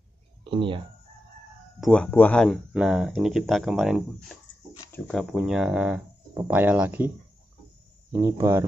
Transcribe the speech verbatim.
ini ya, buah-buahan. Nah ini kita kemarin juga punya pepaya lagi, ini baru